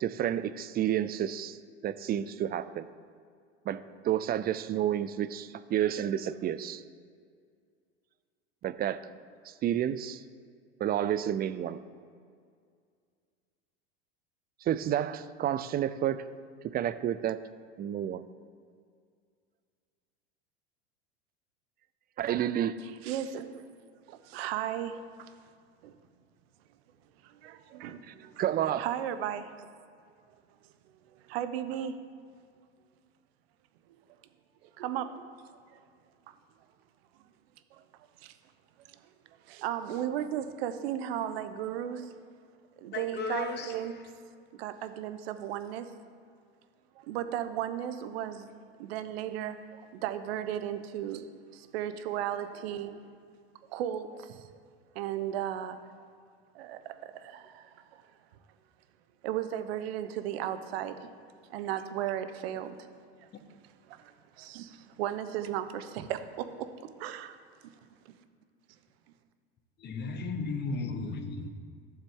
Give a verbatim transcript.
different experiences that seems to happen. But those are just knowings which appears and disappears. But that experience will always remain one. So it's that constant effort to connect with that and move on. Hi, Bibi. Yes. Hi. Come on. Hi or bye? Hi, Bibi. Come up. Um, we were discussing how, like, gurus, they got a glimpse, got a glimpse of oneness, but that oneness was then later diverted into spirituality, cults, and uh, it was diverted into the outside, and that's where it failed. Oneness is not for sale. Imagine being